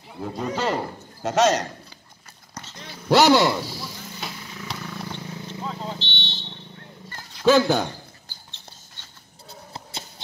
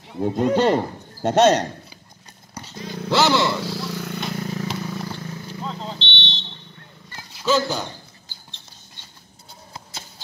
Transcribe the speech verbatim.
Kakaya. Vamos. Conta.